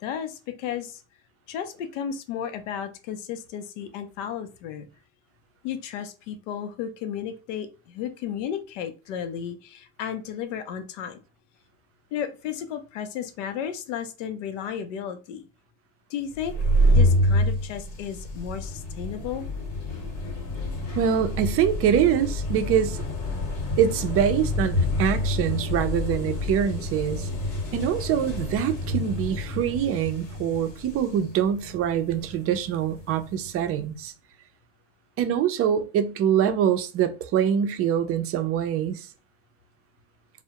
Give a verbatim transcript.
does because trust becomes more about consistency and follow through. You trust people who communicate who communicate clearly and deliver on time. You know, physical presence matters less than reliability. Do you think this kind of trust is more sustainable? Well, I think it is because it's based on actions rather than appearances. And also, that can be freeing for people who don't thrive in traditional office settings. And also, it levels the playing field in some ways.